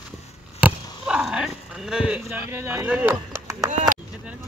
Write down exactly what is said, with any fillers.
अंदर अंदर